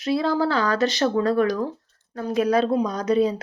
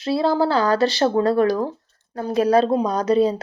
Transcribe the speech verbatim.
ಶ್ರೀರಾಮನ ಆದರ್ಶ ಗುಣಗಳು ನಮಗೆಲ್ಲರಿಗೂ ಮಾದರಿ ಅಂತ